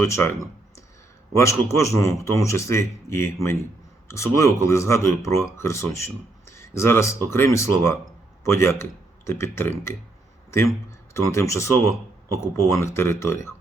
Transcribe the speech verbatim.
Звичайно, важко кожному, в тому числі і мені. Особливо, коли згадую про Херсонщину. І зараз окремі слова подяки та підтримки тим, хто на тимчасово окупованих територіях.